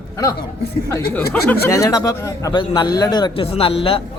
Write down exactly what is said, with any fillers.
അപ്പം അപ്പം നല്ല ഡയറക്ടേഴ്സ്, നല്ല